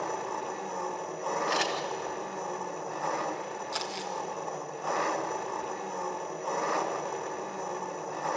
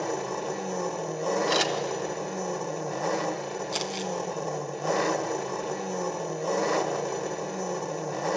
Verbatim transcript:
(no speech)